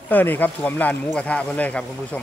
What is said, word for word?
เออนี่ครับถ่วมร้านหมูกระทะไปเลยครับคุณผู้ชม